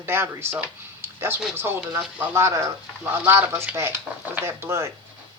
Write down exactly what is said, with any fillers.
boundaries. So that's what was holding us, a lot of a lot of us back, was that blood.